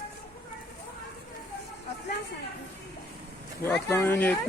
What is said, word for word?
Atlar sanki. Bu atlamaya niyetli.